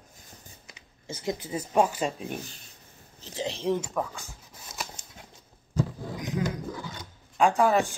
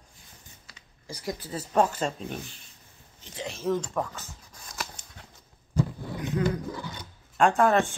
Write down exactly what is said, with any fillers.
Let's get to this box opening. It's a huge box. I thought I